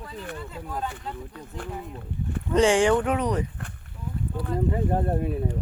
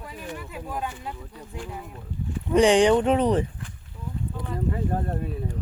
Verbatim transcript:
લે એવું થોડું હોય